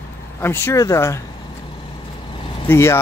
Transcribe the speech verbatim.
I'm sure the the uh,